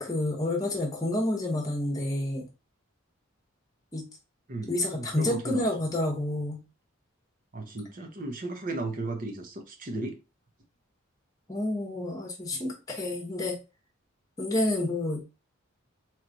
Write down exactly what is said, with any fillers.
그 얼마 전에 건강검진 받았는데 이 음. 의사가 음, 당장 결과가 어떻게 끊으라고 나왔어? 하더라고. 아, 진짜? 좀 심각하게 나온 결과들이 있었어? 수치들이? 어, 아주 심각해. 근데 문제는 뭐